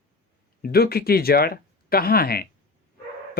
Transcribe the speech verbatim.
दुख की जड़ कहाँ है?